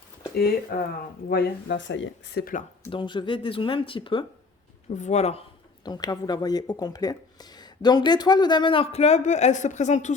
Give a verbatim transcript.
Et euh, vous voyez, là, ça y est, c'est plat. Donc, je vais dézoomer un petit peu. Voilà. Donc là, vous la voyez au complet. Donc, l'étoile de Diamond Art Club, elle se présente tout